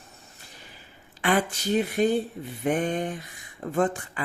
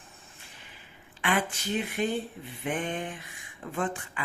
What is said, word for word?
Attirez vers votre